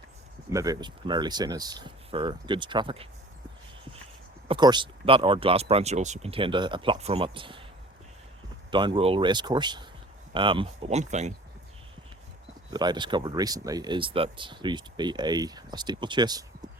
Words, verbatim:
maybe it was primarily seen as for goods traffic. Of course, that Ardglass branch also contained a, a platform at Down Royal Racecourse. Um, but one thing that I discovered recently is that there used to be a, a steeplechase